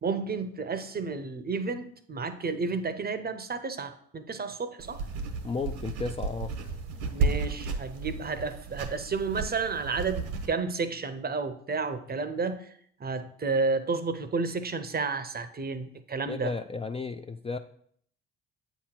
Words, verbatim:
ممكن تقسم الايفنت معاك. الايفنت اكيد هيبدا من الساعه تسعة، من تسعة الصبح صح؟ ممكن تسعة اه ماشي. هتجيب هتف... هتقسمه مثلا على عدد كام سيكشن بقى وبتاع والكلام ده. هتظبط لكل سيكشن ساعه ساعتين الكلام ايه ده. ده يعني ايه ازاي؟